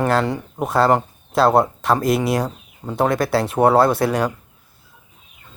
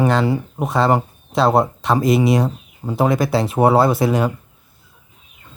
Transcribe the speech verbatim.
งานลูกค้าบางเจ้าก็ทำเองเงี้ยครับมันต้องเลยไปแต่งชัวร์ร้อยเปอร์เซ็นต์เลยครับ